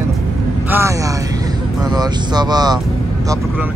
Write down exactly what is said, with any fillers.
Ai, ai. Mano, eu estava, tava procurando